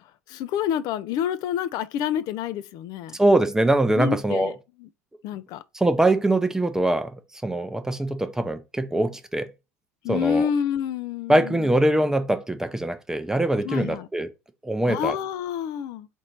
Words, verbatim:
すごいなんか、色々となんか諦めてないですよね。そうですね。なのでなんかその、何せ、なんかそのバイクの出来事は、その、私にとっては多分結構大きくて、うーその、バイクにん。乗れるようになったっていうだけじゃなくて、やればできるんだっはいはい。て思えたああ。